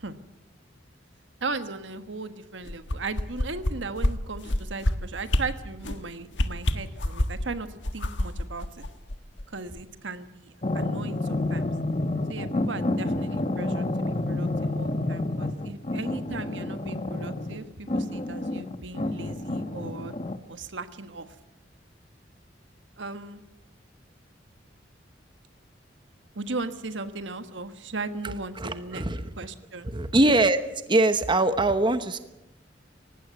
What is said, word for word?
That one is on a whole different level. I do anything that when it comes to society pressure, I try to remove my my head from it. I try not to think much about it because it can be annoying sometimes. So yeah, people are definitely pressured to be productive all the time because if anytime you're not being productive, people see it as you being lazy or or slacking off. Um, would you want to say something else, or should I move on to the next question? Yes, yes, I I want to